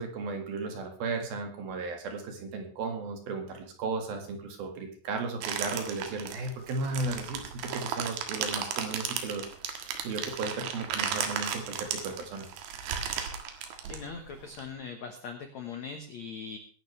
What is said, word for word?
de como de incluirlos a la fuerza, como de hacerlos que se sientan incómodos, preguntarles cosas, incluso criticarlos o juzgarlos, de decirles, hey, ¿por qué no hablan así? Siento que son los, los más comunes y, que lo, y lo que puede estar como que más normalmente en cualquier tipo de persona. Sí, ¿no? Creo que son eh, bastante comunes y